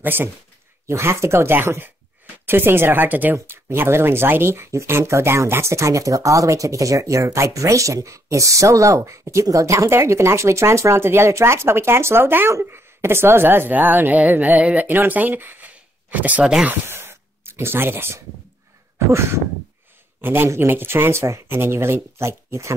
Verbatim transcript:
Listen, you have to go down. Two things that are hard to do. When you have a little anxiety, you can't go down. That's the time you have to go all the way to, because your, your vibration is so low. If you can go down there, you can actually transfer onto the other tracks, but we can't slow down. If it slows us down, you know what I'm saying? You have to slow down inside of this. Whew. And then you make the transfer, and then you really, like, you come